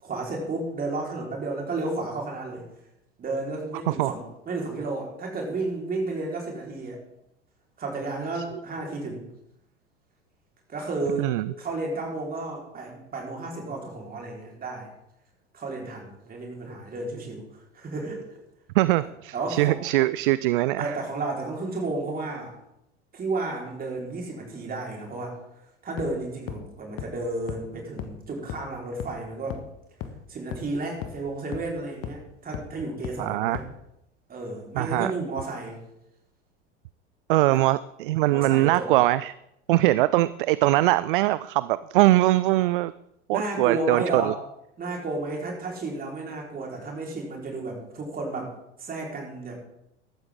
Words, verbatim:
ขวาเสร็จปุ๊บเดินลอดถนนแป๊บเดียวแล้วก็เลี้ยวขวาเข้าคณะเลยเดินก็ไม่ถึงสองไม่ถึงสองกิโลถ้าเกิดวิ่งวิ่งไปเรียนก็สิบนาทีขับจักรยานก็ห้านาทีถึงก็คือเข้าเรียนเก้าโมงก็แปดแปดโมงห้าสิบก็ออกจากหออะไรเงี้ยได้เข้าเรียนทันไม่ได้มีปัญหาเดินชิวๆชิวชิวชิวจริงไหมเนี่ยแต่ของเราจะต้องครึ่งชั่วโมงเพราะว่าพี่ว่ามันเดินยี่สิบนาทีได้นะเพราะว่าถ้าเดินจริงๆมันจะเดินไปถึงจุดข้ามรางรถไฟมันก็สิบนาทีแล้วเซเว่นเซเว่นอะไรอย่างเงี้ยถ้าถ้าอยู่เกษรเออมันก็หนึ่งมอไซค์เออมอมันมันน่ากลัวไหมผมเห็นว่าตรงไอ้ตรงนั้นอะแม่งแบบขับแบบปุ้งปุ้งปุ้งโคตรกลัวโดนชนน่ากลัวไหมถ้าถ้าชินแล้วไม่น่ากลัวแต่ถ้าไม่ชินมันจะดูแบบทุกคนแบบแทรกกันแบบ